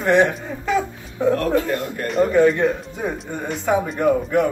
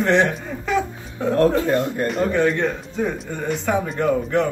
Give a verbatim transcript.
man. Okay, okay. Okay, yeah. Dude, it's time to go. Go.